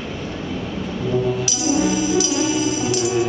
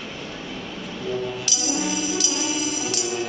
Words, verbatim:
(no speech)